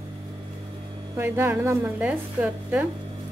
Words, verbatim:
അപ്പോൾ ഇതാണ് നമ്മളുടെ സ്കർട്ട്.